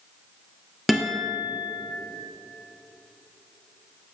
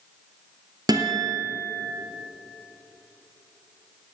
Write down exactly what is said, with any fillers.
(no speech)